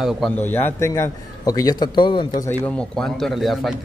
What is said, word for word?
Cuando ya tengan, porque ya está todo, entonces ahí vemos cuánto en realidad falta.